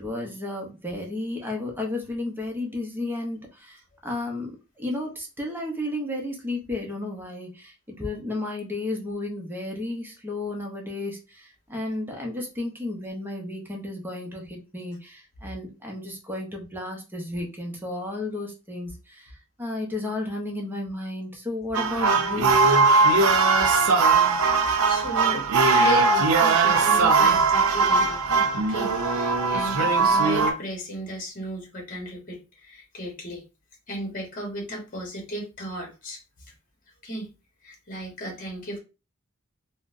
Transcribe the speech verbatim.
was uh, very I wa- I was feeling very dizzy, and um you know still I'm feeling very sleepy. I don't know why. It was, my day is moving very slow nowadays, and I'm just thinking when my weekend is going to hit me, and I'm just going to blast this weekend. So all those things, uh, it is all running in my mind. So what about you? Yes, So yes, yes, avoid pressing the snooze button repeatedly and wake up with the positive thoughts. Okay, like uh, thank you